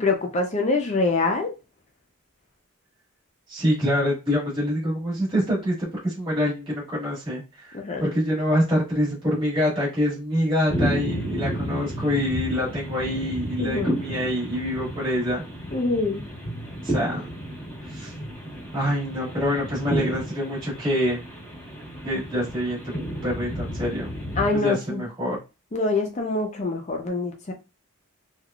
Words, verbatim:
¿Preocupación es real? Sí, claro, digamos, yo les digo, como si usted está triste porque se muere alguien que no conoce, Ajá. porque yo no voy a estar triste por mi gata, que es mi gata y la conozco y la tengo ahí y le doy Ujú, comida y, y vivo por ella. ujú. O sea, ay, no, pero bueno, pues me alegra en serio mucho que, que ya esté bien tu perrito, en serio, Ay, pues ya no, esté sí. mejor. No, ya está mucho mejor, Danitza.